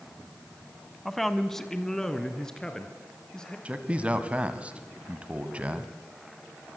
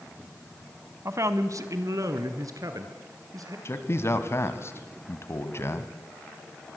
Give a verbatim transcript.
I found him sitting alone in his cabin. Check these out fast, he told Jack.